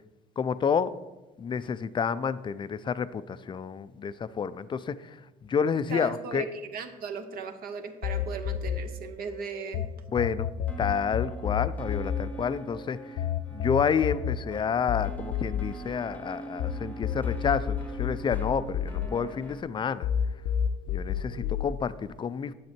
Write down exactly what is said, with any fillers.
Como todo, necesitaba mantener esa reputación de esa forma. Entonces, yo les decía Estaban que, sobrecargando a los trabajadores para poder mantenerse en vez de... bueno, tal cual, Fabiola, tal cual. Entonces, yo ahí empecé a, como quien dice, a, a, a sentir ese rechazo. Entonces yo le decía, no, pero yo no puedo el fin de semana. Yo necesito compartir con mi